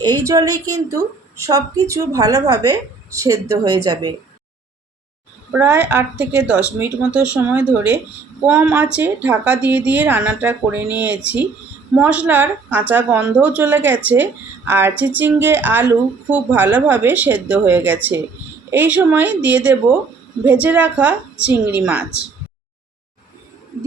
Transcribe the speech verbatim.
এই জলেই কিন্তু সব কিছু ভালোভাবে সেদ্ধ হয়ে যাবে। প্রায় আট থেকে দশ মিনিট মতো সময় ধরে কম আঁচে ঢাকা দিয়ে দিয়ে রান্নাটা করে নিয়েছি। মশলার কাঁচা গন্ধও চলে গেছে আর চিচিঙ্গে আলু খুব ভালোভাবে সেদ্ধ হয়ে গেছে। এই সময় দিয়ে দেব ভেজে রাখা চিংড়ি মাছ।